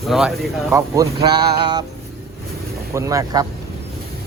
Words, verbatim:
น้อยขอบคุณครับขอบคุณมากครับ